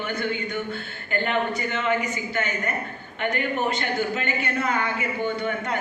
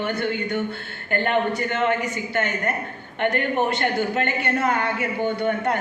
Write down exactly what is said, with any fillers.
ಅದು ಇದು ಎಲ್ಲ ಉಚಿತವಾಗಿ ಸಿಗ್ತಾ ಇದೆ. ಅದು ಬಹುಶಃ ದುರ್ಬಳಕೆಯೂ ಆಗಿರ್ಬೋದು ಅಂತ